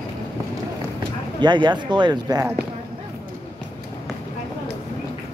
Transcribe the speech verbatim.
Yeah, the escalator is bad.